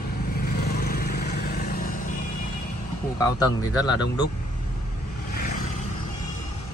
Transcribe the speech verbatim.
Khu cao tầng thì rất là đông đúc.